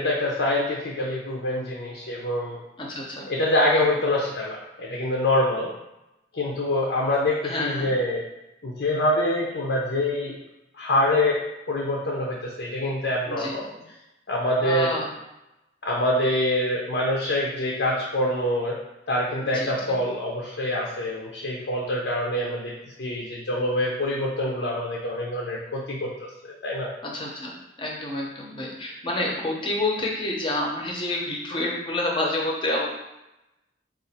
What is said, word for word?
এটা একটা scientifically proven জিনিস এবং আচ্ছা আচ্ছা এটা যে আগে হইতো না সেটা না, এটা কিন্তু নরমাল। কিন্তু আমরা দেখতেছি যে যেভাবে কিংবা যেই হারে পরিবর্তন হইতেছে এটা কিন্তু অ্যাবনরমাল। আমাদের আমাদের মানসিক যে কাজকর্ম তার কিন্তু একটা ফল অবশ্যই আছে এবং সেই ফলটার কারণে আমরা দেখতেছি এই যে জলবায়ু পরিবর্তনগুলো আমাদেরকে অনেক ধরনের ক্ষতি করতেছে, তাই না? আচ্ছা, আচ্ছা। একদম, একদম ভাই। মানে ক্ষতি বলতে কি যে আমরা যে হিট ওয়েভ গুলা মাঝে মধ্যে